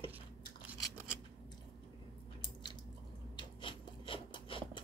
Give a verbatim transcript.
(no speech)